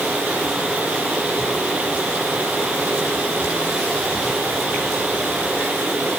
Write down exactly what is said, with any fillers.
(no speech)